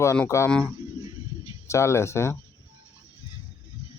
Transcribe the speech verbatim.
નું કામ ચાલે છે।